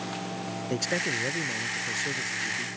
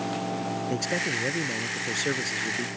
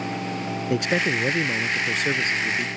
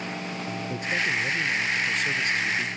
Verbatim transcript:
They expected that every moment that their services would be